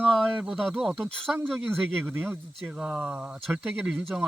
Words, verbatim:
생활보다도 어떤 추상적인 세계거든요. 제가 절대계를 인정하는